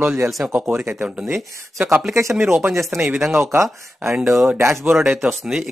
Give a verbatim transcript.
Upload చేయాల్సిన ఒక కోరిక అయితే ఉంటుంది. సో అప్లికేషన్ మీరు ఓపెన్ చేస్తేనే ఈ విధంగా ఒక అండ్ డాష్ బోర్డ్ అయితే వస్తుంది.